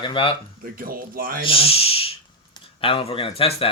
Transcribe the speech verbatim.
Talking about the gold line. Shh. I don't know if we're gonna test that.